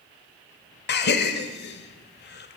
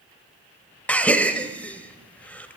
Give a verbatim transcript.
(no speech)